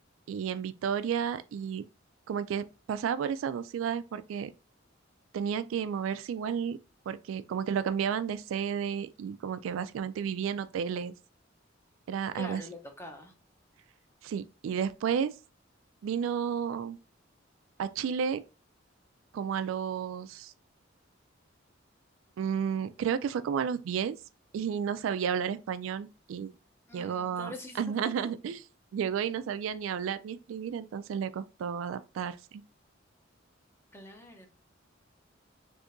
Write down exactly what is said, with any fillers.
y en Vitoria y como que pasaba por esas dos ciudades porque tenía que moverse igual porque como que lo cambiaban de sede y como que básicamente vivía en hoteles, era algo Claro, y le así. tocaba. Sí, y después vino a Chile como a los, mm, creo que fue como a los diez y no sabía hablar español y Mm, llegó, pobrecito. llegó y no sabía ni hablar ni escribir, entonces le costó adaptarse. Claro.